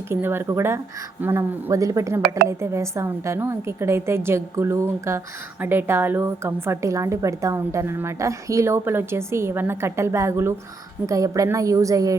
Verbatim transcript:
కింద వరకు కూడా మనం వదిలిపెట్టిన బట్టలు అయితే వేస్తూ ఉంటాను. ఇంక ఇక్కడైతే జగ్గులు, ఇంకా డెటాలు, కంఫర్ట్ ఇలాంటివి పెడతా ఉంటాను అనమాట. ఈ లోపల వచ్చేసి ఏమన్నా కట్టెల బ్యాగులు, ఇంకా ఎప్పుడన్నా యూజ్ అయ్యే